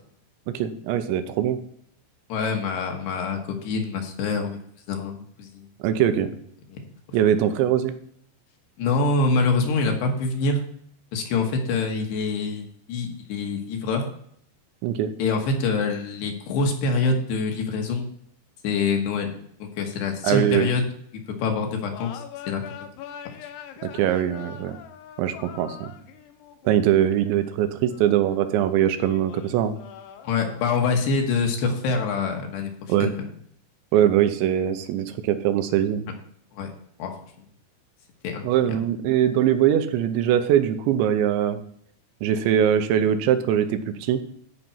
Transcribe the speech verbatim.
Ok. Ah oui, ça doit être trop bien. Ouais, ma, ma copine, ma soeur, mes cousins, cousines, Ok, ok. et trop Il y avait chouette. ton frère aussi? Non, malheureusement, il n'a pas pu venir parce qu'en fait, euh, il est, il, il est livreur. Ok. Et en fait, euh, les grosses périodes de livraison, c'est Noël. Donc, euh, c'est la Ah seule oui, oui. période où il peut pas avoir de vacances. C'est la période où il est parti. Ok, ah oui, ouais, ouais. Ouais, je comprends ça. Putain, il, te- il doit être très triste d'avoir raté un voyage comme, comme ça, hein. Ouais, bah on va essayer de se le refaire là, l'année Ouais. prochaine. Ouais, bah oui, c'est c'est des trucs à faire dans sa vie. Ouais, ouais, ouais, franchement, c'était Ouais, incroyable. euh, et dans les voyages que j'ai déjà fait, du coup, bah, il y a... j'ai fait, euh, je suis allé au Tchad quand j'étais plus petit.